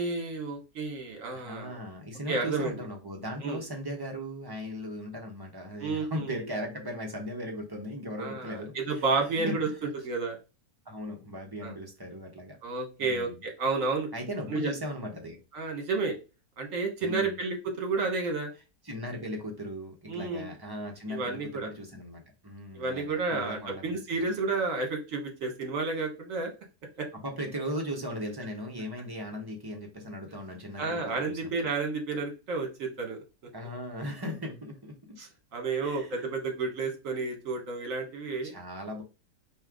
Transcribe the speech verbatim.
Okay. ఆ! ఆ! ఈ ఓకే. సినిమా చూస్తూ ఉంటాం అర్థమైంది. నాకు. దాంట్లో హ్మ్. సంధ్య గారు ఆయిళ్ళు ఉంటారనమాట. అది ఆమె హుహు. పేరు క్యారెక్టర్ పేరు నాకు సంధ్య పేరే గుర్తుంది. ఆ! ఇంకెవరో గుర్తులేదు. ఏదో బాబీ అని గూడా వస్తుంటుంది గదా! అవును. బాబీ ఆ! అని పిలుస్తారు అట్లాగా. ఓకే. హ్మ్. ఓకే. అవునవును. అయితే నువ్వు నిజ చూసావనమాట అది. ఆ! నిజమే. అంటే 'చిన్నారి హ్మ్. పెళ్లి కూతురు' గూడా అదే గదా! 'చిన్నారి పెళ్ళికూతురు' ఇట్లాగా హ్మ్. ఆ! 'చిన్నారి ఇవన్నీ పెళ్ళికూతురు' కూడా. గూడా చూసాననమాట. హ్మ్. ఇవన్నీ అలాగా గూడా 'వైజాగ్ డబ్బింగ్ మల్లాది' సీరియల్స్ గూడా ఎఫెక్ట్ చూపిచ్చాయి. సినిమాలే గాకుండా అబ్బా! ప్రతిరోజు చూసేవాడిని తెలుసా నేను. ఏమైంది ఆనందికి అని చెప్పేసని అడుగుతా ఉన్నాను 'చిన్నారి ఆ! పెళ్ళికూతురు' 'ఆనంది బేన్ చూసినప్పుడు. ఆనంది బేన్' అనుకుంటా వచ్చేది తను. ఆ! ఆమె ఏమో పెద్ద పెద్ద గుడ్లేసుకొని చూడడం ఇలాంటివి చాలా బా